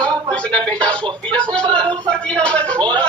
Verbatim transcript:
Você quer beijar a sua filha? Você não vai isso aqui, não, velho. Bora.